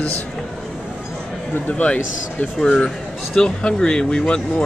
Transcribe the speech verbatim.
The device, if we're still hungry and we want more.